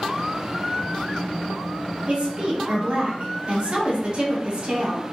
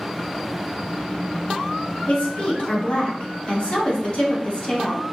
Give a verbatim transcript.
His feet are black, and so is the tip of his tail.